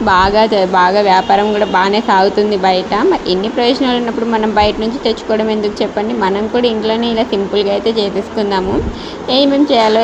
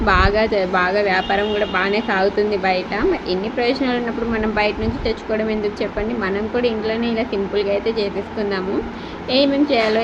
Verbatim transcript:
బాగా బాగా వ్యాపారం కూడా బాగానే సాగుతుంది బయట. ఎన్ని ప్రయోజనాలు ఉన్నప్పుడు మనం బయట నుంచి తెచ్చుకోవడం ఎందుకు చెప్పండి. మనం కూడా ఇంట్లోనే ఇలా సింపుల్గా అయితే చేసేసుకుందాము. ఏమేమి చేయాలో